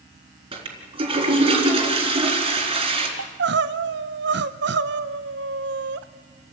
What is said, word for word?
(no speech)